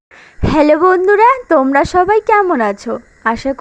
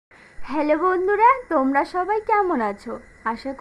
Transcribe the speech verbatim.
Hello বন্ধুরা, তোমরা সবাই কেমন আছো? আশা